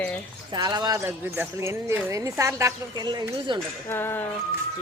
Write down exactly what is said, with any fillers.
చాలా బాగా తగ్గుద్ది. అసలు ఎన్ని ఎన్నిసార్లు డాక్టర్కి వెళ్ళినా యూజ్ ఉండదు.